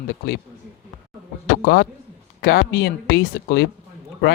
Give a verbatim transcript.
the clip. To cut, copy and paste the clip.